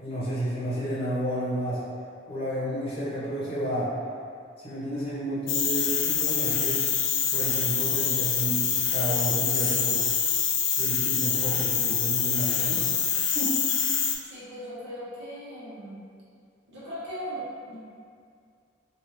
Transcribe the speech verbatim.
No sé si es una sirena o algo más, o la veo muy cerca, pero se va. Si me entiendes, hay un montón de situaciones que pueden ser hipotéticas en cada uno de los distintos enfoques de funcionación. Sí, pues yo creo que, yo creo que